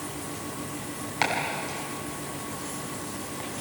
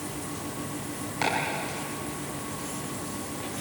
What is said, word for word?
(no speech)